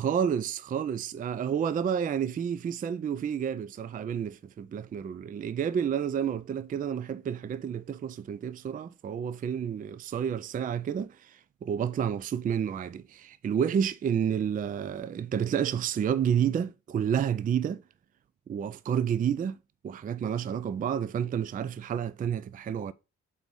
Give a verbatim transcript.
خالص خالص. آه، هو ده بقى يعني في في سلبي وفي ايجابي بصراحه قابلني في, في بلاك ميرور. الايجابي اللي انا زي ما قلت لك كده، انا بحب الحاجات اللي بتخلص وتنتهي بسرعه، فهو فيلم قصير ساعه كده وبطلع مبسوط منه عادي. الوحش ان ال- انت بتلاقي شخصيات جديده كلها جديده وافكار جديده وحاجات مالهاش علاقه ببعض، فانت مش عارف الحلقه التانية هتبقى حلوه ولا